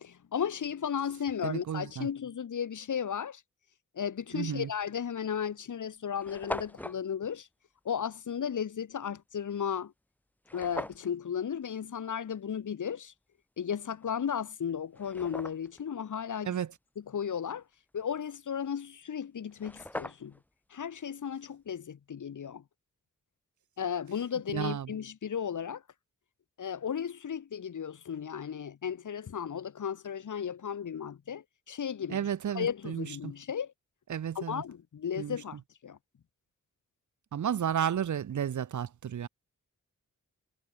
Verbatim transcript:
Ama şeyi falan sevmiyorum. Demek o Mesela yüzden. Çin tuzu diye bir şey var. Eee, Hı bütün hı. şeylerde hemen hemen Çin restoranlarında kullanılır. O aslında lezzeti arttırma eee, için kullanılır ve insanlar da bunu bilir. E, yasaklandı aslında o koymamaları için ama hala gizli Evet. gizli koyuyorlar ve o restorana sürekli gitmek istiyorsun. Her şey sana çok lezzetli geliyor. Eee, bunu da Ya deneyimlemiş biri olarak, eee, oraya sürekli gidiyorsun yani enteresan. O da kanserojen yapan bir madde. Şey gibi düşün, Evet, kaya evet, tuzu gibi bir duymuştum. şey Evet, ama evet, lezzet duymuştum. arttırıyor. Ama zararlı re lezzet arttırıyor.